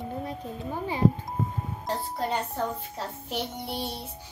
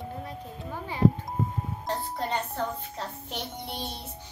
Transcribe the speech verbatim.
naquele momento. Nosso coração fica feliz.